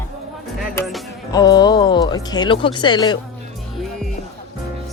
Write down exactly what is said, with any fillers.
I don't. Oh, okay. Lokho kusele